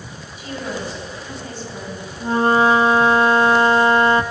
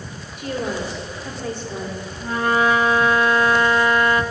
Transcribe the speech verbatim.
G Rose, come play square.